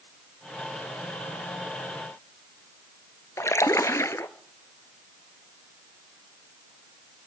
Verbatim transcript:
(no speech)